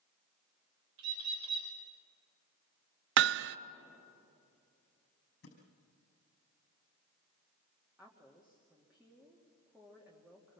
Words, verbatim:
Apples, some peel, core, and raw